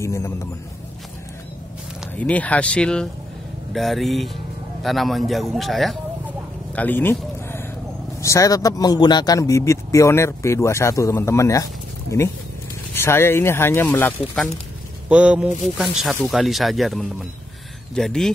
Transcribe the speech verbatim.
Ini teman-teman. Nah, ini hasil dari tanaman jagung saya. Kali ini saya tetap menggunakan bibit Pioneer P dua puluh satu teman-teman ya. Ini saya ini hanya melakukan pemupukan satu kali saja teman-teman. Jadi